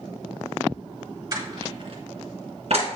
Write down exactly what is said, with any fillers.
(no speech)